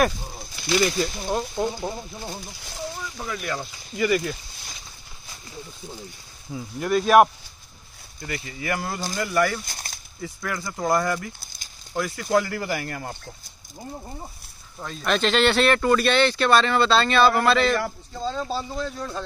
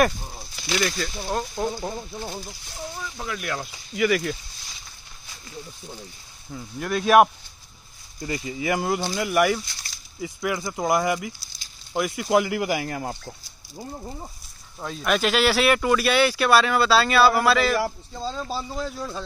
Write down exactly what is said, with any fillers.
ये देखिए, ओ ओ ओ पकड़ लिया बस। ये देखिए, ये देखिए आप, ये देखिए ये अमरूद हमने लाइव इस पेड़ से तोड़ा है अभी, और इसकी क्वालिटी बताएंगे हम आपको। घूम लो घूम लो। अच्छा अच्छा, जैसे ये टूट गया है इसके बारे में बताएंगे आप हमारे, इसके बारे में बांधोगे